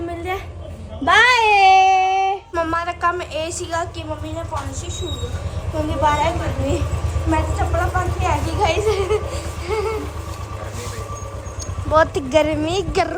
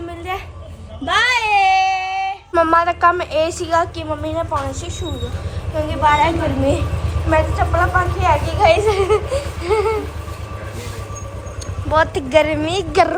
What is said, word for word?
ਮਿਲਦੇ ਬਾਏ। ਮੰਮਾ ਦਾ ਕੰਮ ਇਹ ਸੀਗਾ ਕਿ ਮੰਮੀ ਨੇ ਪਾਉਣੇ ਸੀ ਸ਼ੂਜ਼ ਕਿਉਂਕਿ ਬਾਹਰ ਹੈ ਗਰਮੀ। ਮੈਂ ਤਾਂ ਚੱਪਲਾਂ ਪਾ ਕੇ ਆ ਗਈ ਗਾਇਸ। ਬਹੁਤ ਗਰਮੀ ਗਰ